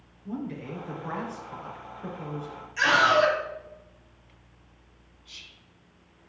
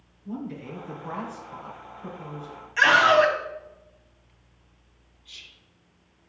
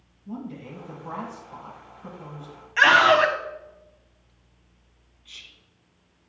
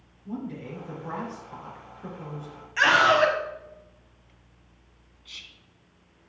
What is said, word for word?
One day the brass cock proposed, "Out!"